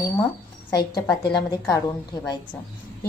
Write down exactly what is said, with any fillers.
आणि मग साईडच्या पातेल्यामध्ये काढून ठेवायचं.